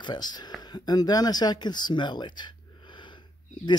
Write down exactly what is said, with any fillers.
breakfast, and then as I can smell it, this